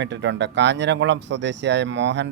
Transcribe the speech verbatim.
ഇട്ടിട്ടുണ്ട്. കാഞ്ഞിരംകുളം സ്വദേശിയായ മോഹൻ